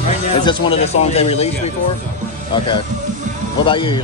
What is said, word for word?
Right now, is this one of the songs they released yeah, before? Okay. What about you?